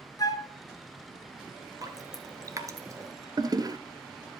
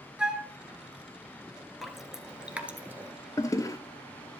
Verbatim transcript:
(no speech)